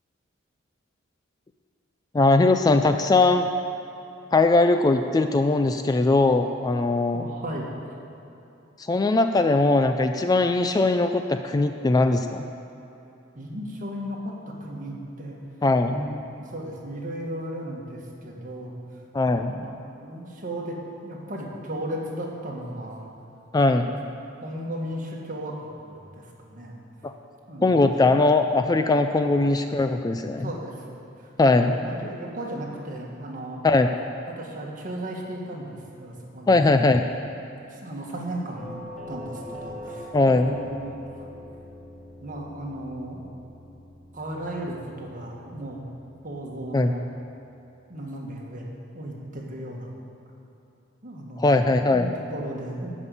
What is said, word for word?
あー、ヒロさん、たくさん海外旅行行ってると思うんですけれど、あの、はい。その中でもなんか一番印象に残った国って何ですか？印象に残った国って、はい、うん、そうですね。いろいろあるんですけど、はい、印象でやっぱり強烈だったのは、はい。コンゴ民主共和国ですかね。あ、うん、コンゴってあのアフリカのコンゴ民主共和国ですね。そうです。はい、あ、旅、旅行じゃなくて、あの、はい、私、あれ、駐在していたんですよ。そこはい、に。はい、はい、あの、さんねんかんいたんですけど、あはい、の、まあ、あの、あらゆることがもう想像はい、の斜め上を行ってるような、あの、はい、はい、はい。ところで、